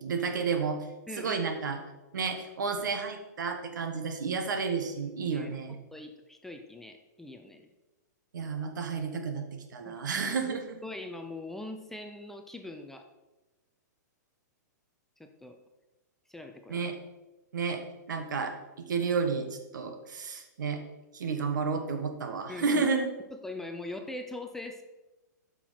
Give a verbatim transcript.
るだけでも、すごいなんか、ね、温泉入ったって感じだし、癒されるし、いいよね。ほんといいと、一息ね、いいよね。いやー、また入りたくなってきたな。すごい今もう温泉の気分が、ちょっと調べてこれ。ね、ね、なんか行けるようにちょっとね、日々頑張ろうって思ったわ。うん、ちょっと今もう予定調整